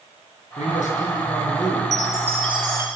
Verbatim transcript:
He was speaking on the move.